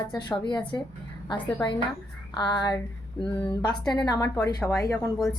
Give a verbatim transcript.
আচ্ছা সবই আছে, আসতে পারি না। আর বাস স্ট্যান্ডে নামার পরই সবাই যখন বলছে